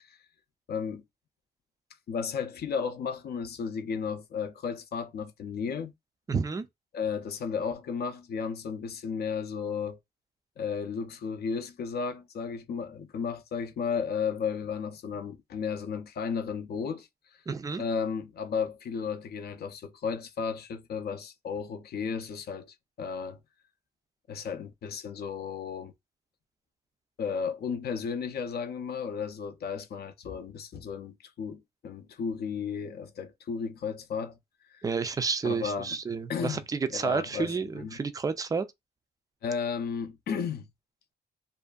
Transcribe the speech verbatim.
Ähm, was halt viele auch machen, ist so, sie gehen auf äh, Kreuzfahrten auf dem Nil. Mhm. Äh, das haben wir auch gemacht. Wir haben es so ein bisschen mehr so äh, luxuriös gesagt, sage ich mal, gemacht, sage ich mal, äh, weil wir waren auf so einem mehr so einem kleineren Boot. Mhm. Ähm, aber viele Leute gehen halt auf so Kreuzfahrtschiffe, was auch okay ist. Es ist halt, äh, ist halt ein bisschen so äh, unpersönlicher, sagen wir mal, oder so. Da ist man halt so ein bisschen so im, tu im Touri, auf der Touri-Kreuzfahrt. Ja, ich verstehe, ich Aber verstehe. Was habt ihr ja, gezahlt für weiß die, für die Kreuzfahrt? ähm,